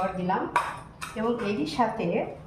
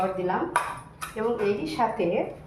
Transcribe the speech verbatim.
দিলাম এবং এরই সাথে